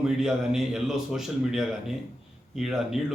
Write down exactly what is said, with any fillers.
media కానీ yellow social media కానీ ఈడ నీళ్లు